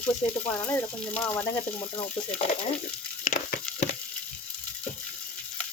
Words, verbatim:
உப்பு சேர்த்துப்போம். அதனால் இதில் கொஞ்சமாக வதங்கத்துக்கு மட்டும் நான் உப்பு சேர்த்துருக்கேன்.